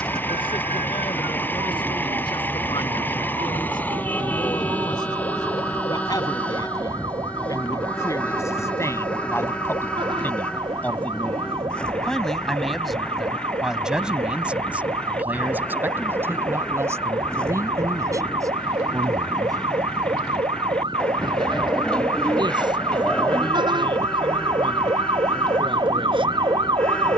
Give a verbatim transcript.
consistent air, the more earnestly and justifying the complaints, the more the questions, whatever they are, and would prove sustained by the public opinion of the North. Finally, I may observe that while judging the incidents, the players expected to take not less than three eliminations on a winning team. This is a winning team in cooperation and cooperation.